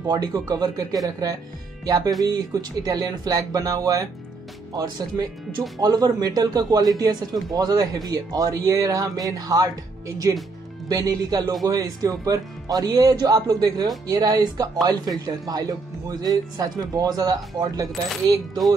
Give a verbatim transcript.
Body को cover करके रख रहा है। यहाँ पे भी कुछ इटालियन फ्लैग बना हुआ है और सच में जो ऑल ओवर मेटल का क्वालिटी है सच में बहुत ज्यादा हेवी है। और ये रहा मेन हार्ट इंजन, बेनेली का लोगो है इसके ऊपर। और ये जो आप लोग देख रहे हो ये रहा है इसका ऑयल फिल्टर। भाई लोग मुझे सच में बहुत ज्यादा ऑड लगता है। एक दो